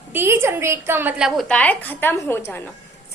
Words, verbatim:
Degenerate का मतलब होता है खत्म हो जाना।